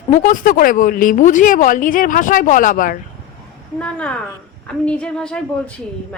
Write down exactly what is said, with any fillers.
মুখস্থ করে বললি, বুঝিয়ে বল, নিজের ভাষায় বল আবার। না না আমি নিজের ভাষায় বলছি।